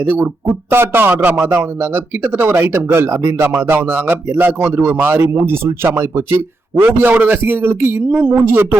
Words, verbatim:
இது ஒரு குத்தாட்டம் ஆடுற மாதிரி தான் வந்திருந்தாங்க. கிட்டத்தட்ட ஒரு ஐட்டம் கேர்ள் அப்படின்ற மாதிரி தான் வந்தாங்க. எல்லாருக்கும் வந்துட்டு ஒரு மாதிரி மூஞ்சி சுழிச்சா மாதிரி போச்சு. ஓவியாவோட ரசிகர்களுக்கு இன்னும் மூஞ்சி எட்டு